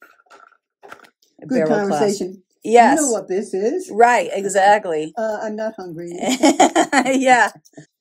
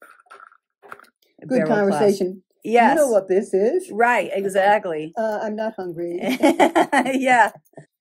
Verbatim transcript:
Good conversation. Class. Yes. You know what this is. Right, exactly. Uh, I'm not hungry. Yeah.